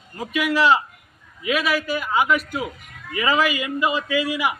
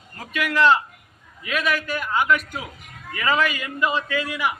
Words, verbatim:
ముఖ్యంగా ఏదైతే ఆగస్టు ఇరవై ఎనిమిదవ తేదీన